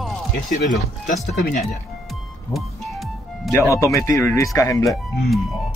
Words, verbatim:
Kasih dulu, just tekan minyak je. Oh. Dia automatic release kan handler. Hmm. Oh.